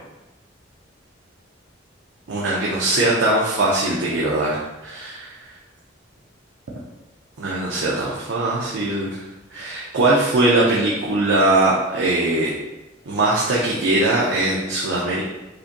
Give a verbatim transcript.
Una que no sea tan fácil te quiero dar. Una que no sea tan fácil. ¿Cuál fue la película eh, más taquillera en Sudamérica?